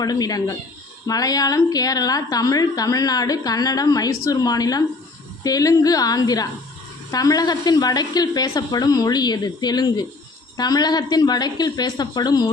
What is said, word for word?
படும் இடங்கள்: மலையாளம், கேரளா, தமிழ், தமிழ்நாடு, கன்னடம், மைசூர் மாநிலம், தெலுங்கு, ஆந்திரா. தமிழகத்தின் வடக்கில் பேசப்படும் மொழி எது? தெலுங்கு. தமிழகத்தின் வடக்கில் பேசப்படும் மொழி